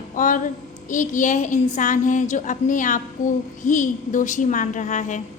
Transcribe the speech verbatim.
और एक यह इंसान है जो अपने आप को ही दोषी मान रहा है।